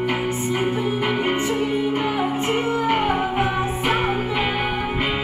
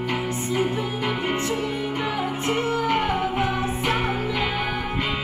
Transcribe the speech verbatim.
Sleeping in between the two.